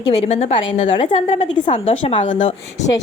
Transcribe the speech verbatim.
വരുമെന്ന് പറയുന്നതോടെ ചന്ദ്രമതിക്ക് സന്തോഷമാകുന്നു.